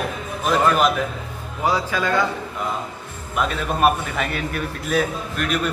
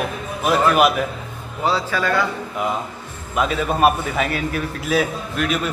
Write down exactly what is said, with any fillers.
बहुत अच्छी बात है, बहुत अच्छा लगा। बाकी देखो हम आपको दिखाएंगे इनके भी पिछले वीडियो को।